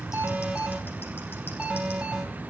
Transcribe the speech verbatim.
(no speech)